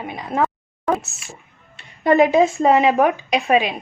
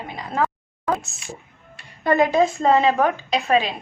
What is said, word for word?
Now, now let us learn about efferent.